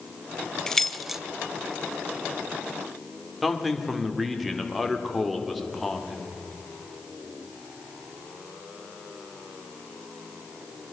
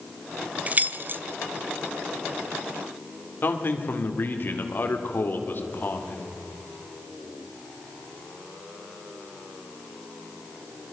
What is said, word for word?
Something from the region of utter cold was upon him.